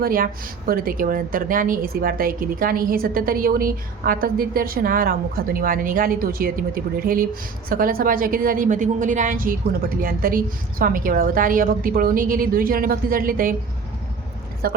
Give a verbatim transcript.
या परत एके वेळनंतर ज्ञानी एसी वार्ता ऐकली कानी हे सत्य तरी येऊनी आताच दिग्दर्शना रावमुखातून वाणी निघाली तोची यतिमती पुढे ठेली सकल सभा चकित झाली मती गुंगली रायांची खून पटली अंतरी स्वामी केवळ अवतारी भक्ती पळवून गेली दुरीचरणी भक्ती जडली ते